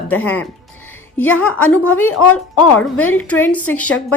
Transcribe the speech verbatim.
हैं। यहाँ अनुभवी और, और वेल ट्रेंड शिक्षक